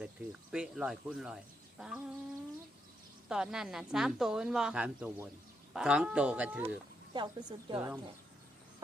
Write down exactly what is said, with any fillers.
ถือเป๊ะลอยคุ้นลอยตอนนั้นน่ะสามตัวเป็นบ่สามตัวบนสองตัวก็ถือเจ้าคือสุดยอด